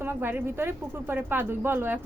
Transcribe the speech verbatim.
তোমার বাড়ির ভিতরে পুকুর পাড়ে পা ধুই, বলো এখন